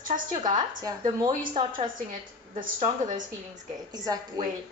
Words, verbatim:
trust your gut. Yeah. The more you start trusting it, the stronger those feelings get. Exactly. Where